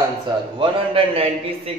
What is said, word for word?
Answer one hundred ninety-six